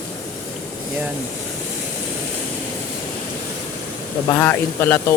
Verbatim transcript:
Yan. Babahain pala to.